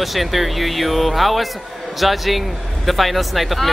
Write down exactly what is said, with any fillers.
Interview you. How was judging the finals night of Miss